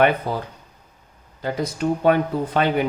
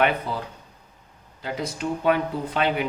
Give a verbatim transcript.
by four, that is two point two five into